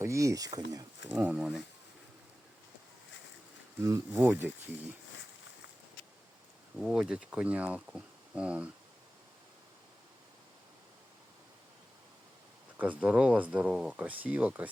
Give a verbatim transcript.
Є коняк, вон вони. Водять її. Водять коняку. Вон. Така здорова, здорова, красива, красива.